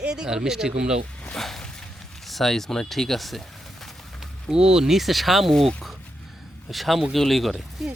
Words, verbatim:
আর মিষ্টি কুমড়াও সাইজ মানে ঠিক আছে। ও নিচে শামুক, শামুক এগুলোই করে।